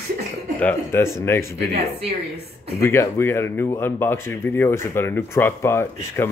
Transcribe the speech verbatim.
that, that's the next video. It got serious. We got we got a new unboxing video. It's about a new crock pot. It's coming.